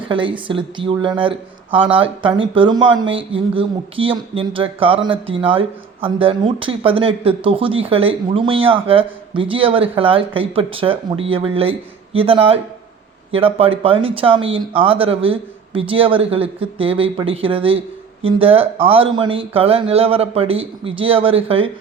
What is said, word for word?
வாக்குகளை செலுத்தியுள்ளனர். ஆனால் தனி பெரும்பான்மை இங்கு முக்கியம் என்ற காரணத்தினால் அந்த நூற்றி பதினெட்டு தொகுதிகளை முழுமையாக விஜய் அவர்களால் கைப்பற்ற முடியவில்லை. இதனால் எடப்பாடி பழனிசாமியின் ஆதரவு விஜய் அவர்களுக்கு தேவைப்படுகிறது. இந்த ஆறு மணி கள நிலவரப்படி விஜய் அவர்கள்